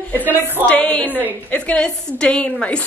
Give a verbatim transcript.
It's gonna stain. It's gonna stain my